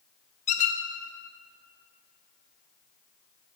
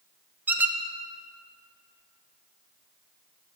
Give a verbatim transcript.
(no speech)